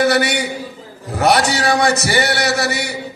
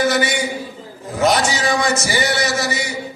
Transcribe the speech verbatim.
రాజీనామా చేయలేదని